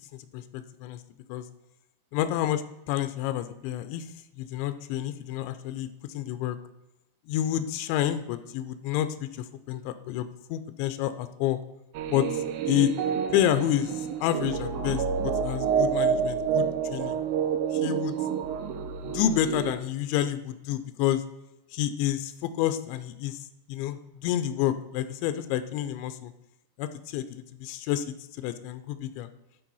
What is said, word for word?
this into perspective, honestly, because no matter how much talent you have as a player, if you do not train, if you do not actually put in the work, you would shine, but you would not reach your full, penta- your full potential at all. But a player who is average at best, but has good management, good training, he would do better than he usually would do because he is focused and he is, you know, doing the work. Like you said, just like training a muscle, you have to tear it a little bit, stress it so that it can grow bigger.